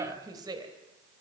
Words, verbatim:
who said,